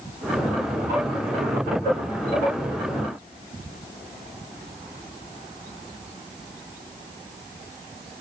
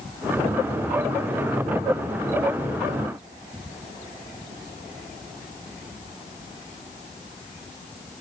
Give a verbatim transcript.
(no speech)